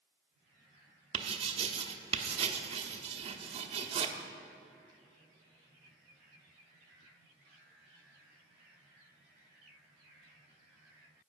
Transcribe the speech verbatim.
(no speech)